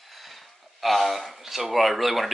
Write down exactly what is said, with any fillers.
Uh, so what I really want to do